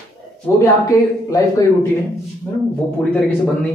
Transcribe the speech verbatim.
वो भी आपके लाइफ का ही रूटीन है, वो पूरी तरीके से बंद नहीं